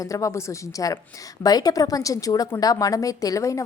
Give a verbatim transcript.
చంద్రబాబు సూచించారు. బయట ప్రపంచం చూడకుండా మనమే తెలివైన